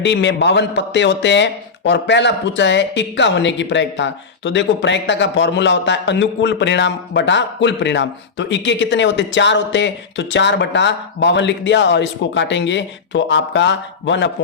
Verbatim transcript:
D में बावन पत्ते होते हैं और पहला पूछा है इक्का होने की प्रायिकता। तो देखो प्रायिकता का फॉर्मूला होता है अनुकूल परिणाम बटा कुल परिणाम। तो इक्के कितने होते, चार होते, तो चार बटा बावन लिख दिया और इसको काटेंगे तो आपका वन अपॉइंट